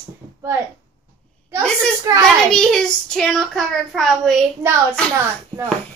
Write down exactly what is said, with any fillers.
But go this subscribe. This is gonna be his channel cover, probably. No, it's not. No.